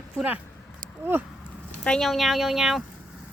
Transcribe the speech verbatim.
พูดน่ะอู้ไตเงาเงาเงาเงา